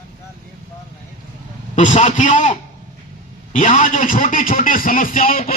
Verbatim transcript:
तो साथियों, यहां जो छोटी छोटी समस्याओं को